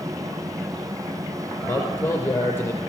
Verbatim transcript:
About twelve yards and